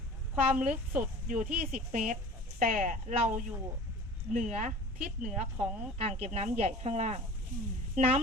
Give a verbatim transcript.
ความลึกสุดอยู่ที่สิบเมตรแต่เราอยู่เหนือทิศเหนือของอ่างเก็บน้ำใหญ่ข้างล่างน้ำ